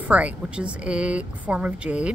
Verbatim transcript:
Fray, which is a form of jade.